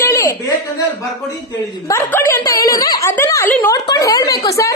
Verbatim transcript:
ಅಂತೇಳಿ ಬರ್ಕೊಡಿ ಅಂತ ಹೇಳಿದ್ರೆ ಅದನ್ನ ಅಲ್ಲಿ ನೋಡ್ಕೊಂಡು ಹೇಳ್ಬೇಕು ಸರ್.